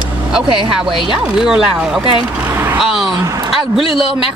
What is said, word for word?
Okay, Highway, y'all real loud, okay? Um, I really love macaroni.